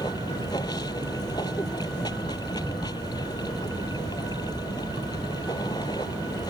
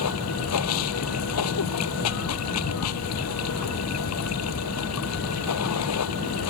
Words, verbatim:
(no speech)